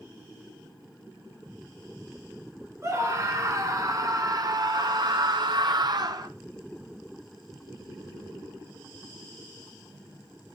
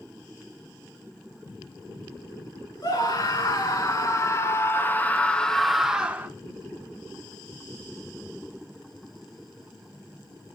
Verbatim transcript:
(no speech)